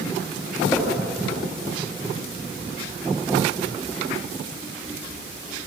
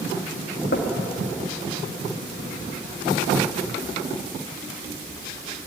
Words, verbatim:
(no speech)